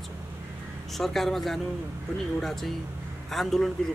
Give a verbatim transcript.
सरकारमा जानु पनि एउटा चाहिँ आन्दोलनको